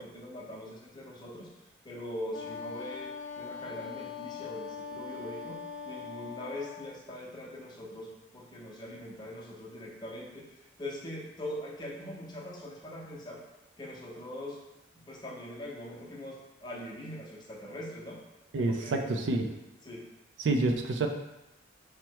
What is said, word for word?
que nos matamos es entre nosotros, pero si uno ve en la cadena alimenticia o en el ciclo biológico, ninguna bestia está detrás de nosotros porque no se alimenta de nosotros directamente. Entonces, que todo, aquí hay como muchas razones para pensar que nosotros, pues también en algún momento fuimos alienígenas o extraterrestres, ¿no? Exacto, sí. Sí, sí, yo escucho.